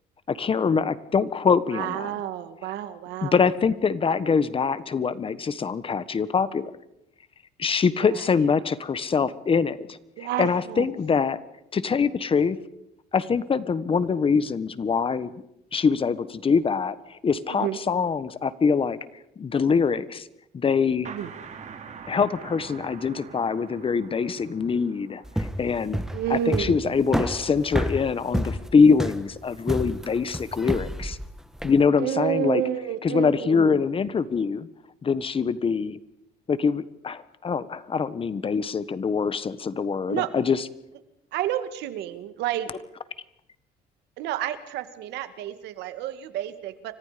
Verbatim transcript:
I can't remem don't quote me on that. Wow, wow, But I wow. think that that goes back to what makes a song catchy or popular. She put so Right. much of herself in it, and I think Yes. that to tell you the truth, I think that the one of the reasons why she was able to do that is pop Mhm. songs, I feel like the lyrics, they Mhm. help a person identify with a very basic need, and I think she was Mm. able to center in on the feelings of really basic lyrics. You know what I'm saying? Like, Mm, 'cause when I'd hear her in mhm. an interview, then she would be like, it would I don't I don't mean basic in the worst sense of the word. No, I just I know what you mean, like No, I trust me, not basic, like, "Oh, you basic," but